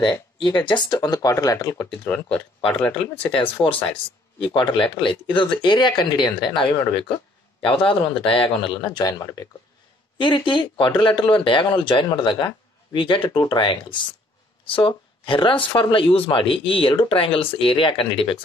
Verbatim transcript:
ಈಗ ಜಸ್ಟ್ ಒಂದು ಕ್ವಾಡ್ರಿಲ್ಯಾಟರಲ್ ಕೊಟ್ಟಿದ್ರು ಅನ್ಕೋರಿ. ಕ್ವಾಡ್ರಿಲ್ಯಾಟರಲ್ means it has four sides. ಈ ಕ್ವಾಡ್ರಿಲ್ಯಾಟರಲ್ ಐತಿ. ಇದ್ರದ್ದು ಏರಿಯಾ ಕಂಡಿಡಿ ಅಂದ್ರೆ ನಾವೇನ್ ಮಾಡಬೇಕು, ಯಾವ್ದಾದ್ರು ಒಂದು ಡಯಾಗೋನಲ್ ಅನ್ನ ಜಾಯಿನ್ ಮಾಡಬೇಕು. ಈ ರೀತಿ ಕ್ವಾಡ್ರಿಲ್ಯಾಟರಲ್ ಒಂದು ಡಯಾಗೋನಲ್ ಜಾಯಿನ್ ಮಾಡಿದಾಗ we get two triangles. So Heron's formula use ಮಾಡಿ ಈ ಎರಡು ಟ್ರಯಾಂಗಲ್ಸ್ ಏರಿಯಾ ಕಂಡುಹಿಡಿಬೇಕು.